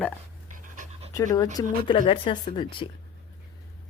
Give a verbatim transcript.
చూడు వచ్చి మూతిలో గరిచేస్తుంది వచ్చి.